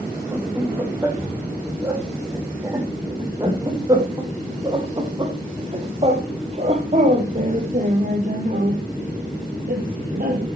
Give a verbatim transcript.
Oh,